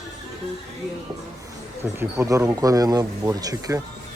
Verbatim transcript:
Тут є у нас такі подарункові наборчики.